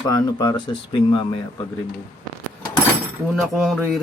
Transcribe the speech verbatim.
paano para sa spring mamaya pag remove. Una kong re